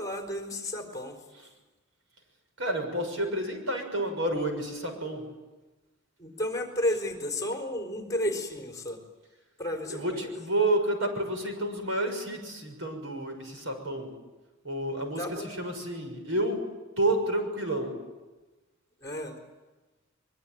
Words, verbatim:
Falar do M C Sapão. Cara, eu posso te apresentar então agora o M C Sapão. Então me apresenta, só um, um trechinho só. Pra ver se eu vou, te, vou cantar pra você então um dos maiores hits então, do M C Sapão. O, a música tá se chama assim, Eu Tô Tranquilão. É.